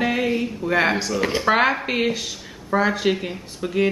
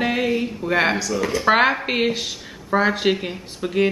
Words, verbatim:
Hey, we got fried fish, fried chicken, spaghetti.